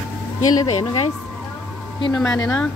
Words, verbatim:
यहाँ ले त हेर्नु गाइस किन्नु मानेन